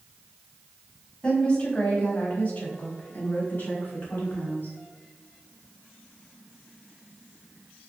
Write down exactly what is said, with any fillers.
Then Mister Gray got out his checkbook and wrote the check for twenty pounds.